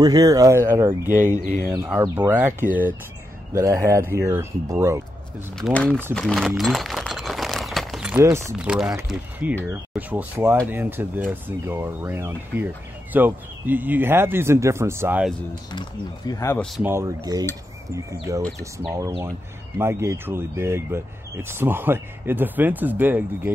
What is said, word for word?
We're here at our gate, and our bracket that I had here broke. It's going to be this bracket here, which will slide into this and go around here. So you, you have these in different sizes. You, you know, if you have a smaller gate, you could go with a smaller one. My gate's really big, but it's small. If the fence is big, the gate